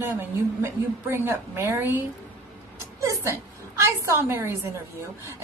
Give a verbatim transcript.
and you you bring up Mary. Listen, I saw Mary's interview.